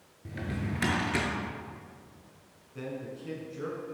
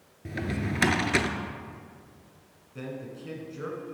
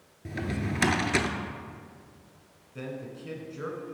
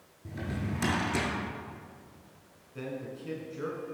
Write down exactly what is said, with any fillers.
Then the kid jerked